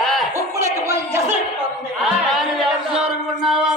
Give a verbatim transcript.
ఇప్పుడే పోయి వ్యవసాయం ఉన్నావా